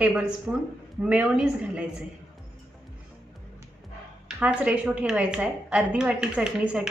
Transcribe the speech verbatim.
Tablespoon mayonnaise घालायचे. हाच ratio ठेवायचा आहे. अर्धी वाटी चटणीसाठी